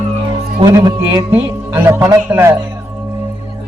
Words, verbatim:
ஊதுபத்தி ஏத்தி அந்த பழத்துல